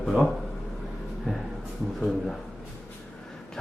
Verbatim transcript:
고요. 네, 무소입니다.